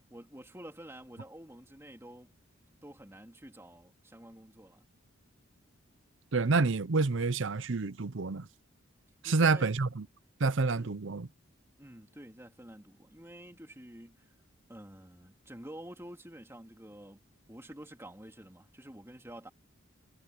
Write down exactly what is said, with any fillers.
我我出了芬兰，我在欧盟之内都都很难去找相关工作了。对，那你为什么又想要去读博呢？是在本校读，在芬兰读博吗？嗯，对，在芬兰读博，因为就是，嗯、呃，整个欧洲基本上这个博士都是岗位制的嘛，就是我跟学校打。